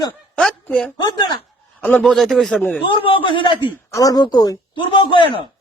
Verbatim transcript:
আমার বউ যাইতে কইছ আপনারে তোর বউ কইছে যাইতি আমার বউ কই তোর বউ কই না